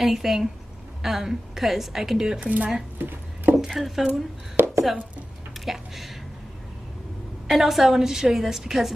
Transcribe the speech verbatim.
anything um because I can do it from my telephone. So yeah, and also I wanted to show you this because